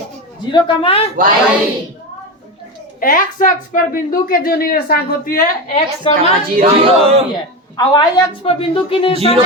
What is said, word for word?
Zero comma Y. X अक्ष पर बिंदु के जो निर्देशांक होती है एक्स कमा जीरो होती है और वाई अक्ष पर बिंदु की निर्देशांक